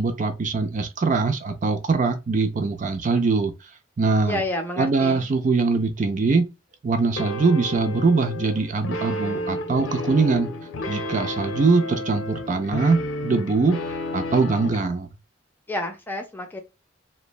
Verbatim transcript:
membuat lapisan es keras atau kerak di permukaan salju. Nah, Ya, ya, pada mengerti. suhu yang lebih tinggi, warna salju bisa berubah jadi abu-abu atau kekuningan jika salju tercampur tanah, debu, atau ganggang. Ya, saya semakin